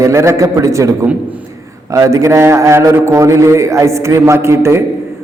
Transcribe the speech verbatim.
ചിലരൊക്കെ പിടിച്ചെടുക്കും. ഇതിങ്ങനെ അയാളൊരു കോലിൽ ഐസ്ക്രീം ആക്കിയിട്ട്